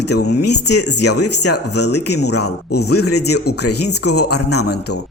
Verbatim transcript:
В цьому місті з'явився великий мурал у вигляді українського орнаменту.